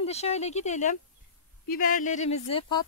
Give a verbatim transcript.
Şimdi şöyle gidelim. Biberlerimizi, pat